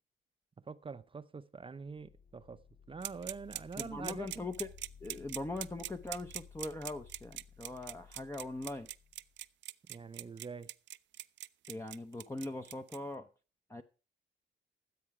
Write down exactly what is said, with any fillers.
افكر هتخصص في انهي تخصص. لا انا انا البرمجة انت ممكن البرمجة انت ممكن تعمل سوفت وير هاوس، يعني اللي هو حاجة اونلاين. يعني ازاي؟ يعني بكل بساطة